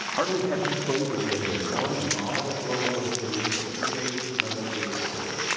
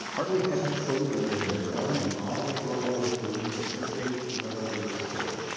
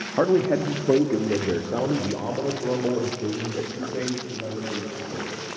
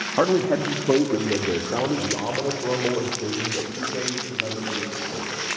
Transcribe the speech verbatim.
Hardly had he stayed with me at the sound of the ominous rumble and screaming that two days to my release were over.